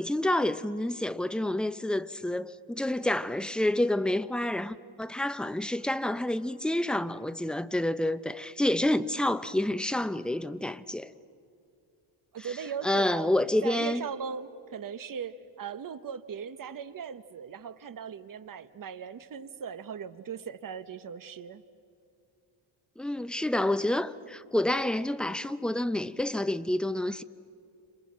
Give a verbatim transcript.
李清照也曾经写过这种类似的词，就是讲的是这个梅花，然后它好像是粘到她的衣襟上了，我记得，对对对对对，就也是很俏皮、很少女的一种感觉。我觉得有可嗯，能我这像叶边绍翁，可能是呃路过别人家的院子，然后看到里面满满园春色，然后忍不住写下的这首诗。嗯，是的，我觉得古代人就把生活的每一个小点滴都能写